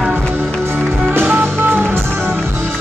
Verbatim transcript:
(no speech)